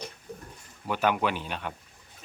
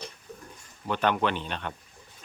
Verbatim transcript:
บ่ต่ำกว่านี้นะครับ